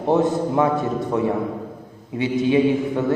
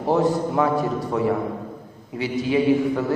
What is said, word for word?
Ось матір твоя, від тієї хвилини